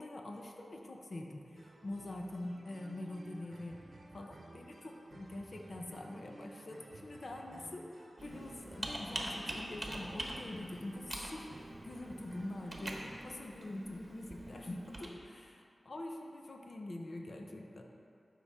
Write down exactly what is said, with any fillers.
alıştım ve çok sevdim. Mozart'ın e, melodileri falan beni çok gerçekten sarmaya başladı. Şimdi de aynısı blues, ben öyle dedim. Bu sırf gürültü bunlardı, pasif gürültülü müzikler. Ama şimdi çok iyi geliyor gerçekten.